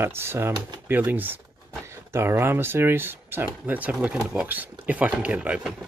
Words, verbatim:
That's um, Buildings Diorama series. So let's have a look in the box, if I can get it open.